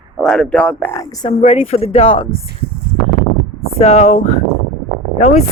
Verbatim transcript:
a lot of dog bags. I'm ready for the dogs. So it always